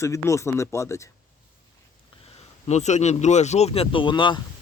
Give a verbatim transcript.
це відносно не падать. Ну, сьогодні друге жовтня, то вона